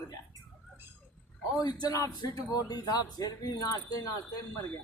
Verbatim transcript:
और इतना fit body था फिर भी नाचते नाचते मर गया।